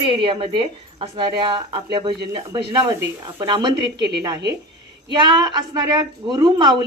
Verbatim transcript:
एरियामध्ये असणाऱ्या आपल्या भजन भजनामध्ये आपण आमंत्रित केलेलं आहे। या असणाऱ्या गुरु माऊली